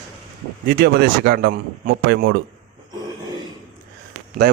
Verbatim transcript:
ద్వితీయోపదేశకాండం ముప్పై మూడు.